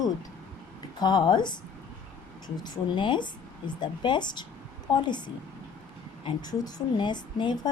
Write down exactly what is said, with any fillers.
truth, because truthfulness is the best policy, and truthfulness never